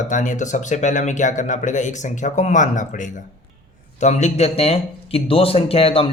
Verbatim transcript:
बतानी है तो सबसे पहले हमें क्या करना पड़ेगा, एक संख्या को मानना पड़ेगा। तो हम लिख देते हैं कि दो संख्या है तो हम